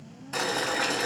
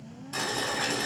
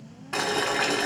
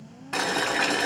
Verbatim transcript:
(no speech)